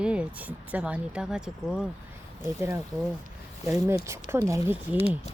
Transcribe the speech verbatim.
진짜 많이 따가지고 애들하고 열매 축포 날리기